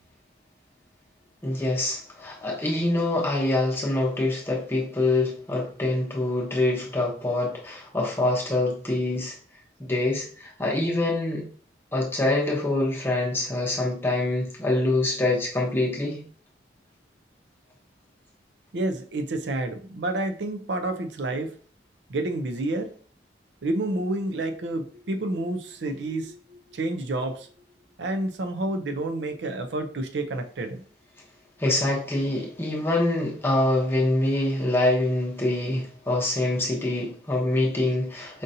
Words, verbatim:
Yes. Uh, you know, I also noticed that people uh, tend to drift apart uh, faster these days. Uh, even a childhood friends uh, sometimes uh, lose touch completely. Yes, it's a sad, but I think part of its life getting busier, remove moving like uh, people move cities, change jobs, and somehow they don't make an effort to stay connected. Exactly. Even uh, when we live in the uh, same city, uh, meeting